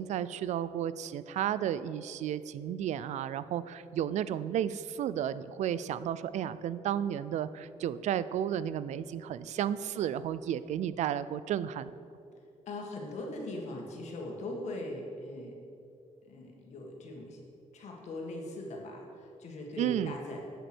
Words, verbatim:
再去到过其他的一些景点啊，然后有那种类似的，你会想到说，哎呀，跟当年的九寨沟的那个美景很相似，然后也给你带来过震撼？呃，很多的地方其实我都会，呃，呃，有这种像差不多类似的吧，就是对大嗯。自然